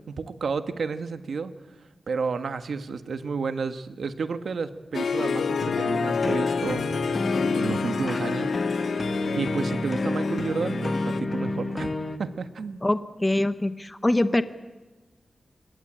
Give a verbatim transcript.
un poco caótica en ese sentido, pero no, sí, es, es, es muy buena. Es, es, yo creo que de las películas más entretenidas que he visto en los últimos años. Y pues si te gusta Michael Jordan, pues un tantito mejor. Ok, ok. Oye, pero